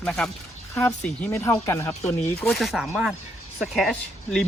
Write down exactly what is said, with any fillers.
นะครับคราบสีที่ไม่เท่ากันนะครับตัวนี้ก็จะสามารถสแคช